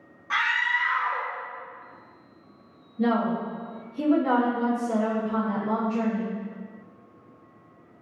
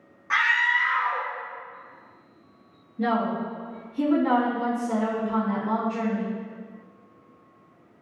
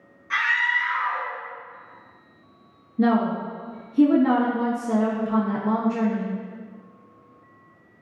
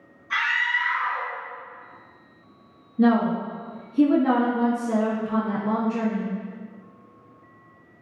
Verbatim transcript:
No, he would not at once set out upon that long journey.